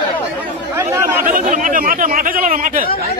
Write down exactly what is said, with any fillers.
মাঠে মাঠে মাঠে চলো না মাঠে।